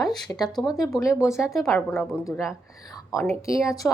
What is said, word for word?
হয় সেটা তোমাদের বলে বোঝাতে পারবো না বন্ধুরা। অনেকেই আছো